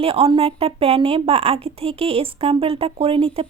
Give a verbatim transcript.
অন্য একটা প্যানে বা আগে থেকে স্ক্রাম্বলটা করে নিতে